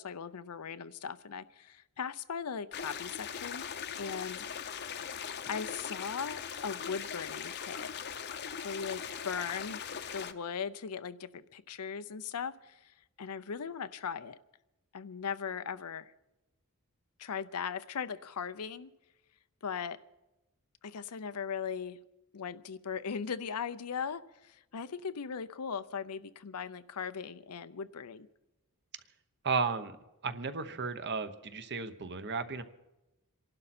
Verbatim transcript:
like looking for random stuff, and I passed by the like hobby section, and I saw a wood burning kit where you like burn the wood to get like different pictures and stuff, and I really want to try it. I've never ever tried that. I've tried like carving, but I guess I never really went deeper into the idea. But I think it'd be really cool if I maybe combine like carving and wood burning. Um, I've never heard of. Did you say it was balloon wrapping?